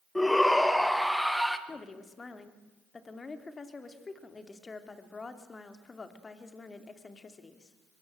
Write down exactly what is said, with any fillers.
Nobody was smiling, but the learned professor was frequently disturbed by the broad smiles provoked by his learned eccentricities.